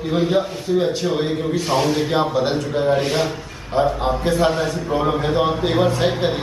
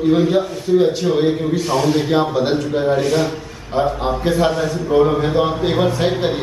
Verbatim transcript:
Even क्या उससे भी अच्छे हो गए क्योंकि साउंड देखिए आप बदल चुका है गाड़ी का, और आपके साथ ऐसी प्रॉब्लम है तो आप एक बार सेट करिए।